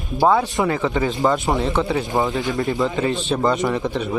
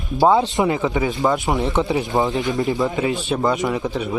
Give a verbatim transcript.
બારસો ને એકત્રીસ બારસો ને એકત્રીસ ભાવ છે બેટી બત્રીસ છે, બારસો ને એકત્રીસ